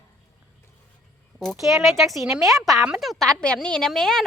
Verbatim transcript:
โอเคเลยจักสีนะแม่ป่ามันต้องตัดแบบนี้นะแม่